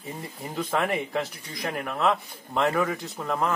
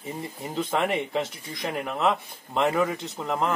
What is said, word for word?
Hindustani constitution inanga minorities kunlama